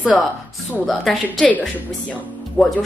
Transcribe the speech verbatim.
色素的，但是这个是不行，我就